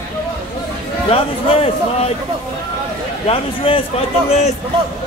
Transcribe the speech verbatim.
Grab his wrist, Mike. Grab his wrist, fight the wrist.